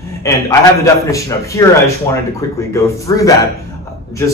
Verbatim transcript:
And I have the definition up here. I just wanted to quickly go through that.